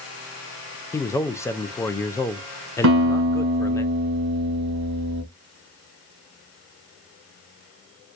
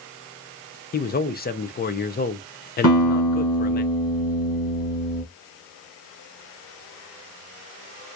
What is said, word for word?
He was only seventy-four years old, and not good for a man.